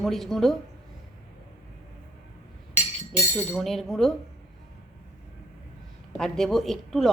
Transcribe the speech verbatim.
মরিচ গুঁড়ো, একটু ধনের গুঁড়ো আর দেবো একটু